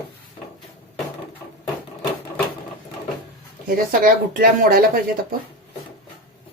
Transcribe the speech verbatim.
ह्याच्या सगळ्या गुठल्या मोडायला पाहिजेत आपण.